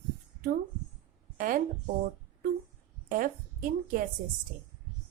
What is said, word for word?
to N O two F in gas state.